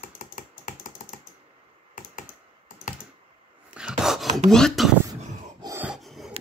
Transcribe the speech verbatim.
What the f-